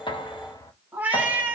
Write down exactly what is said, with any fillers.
(no speech)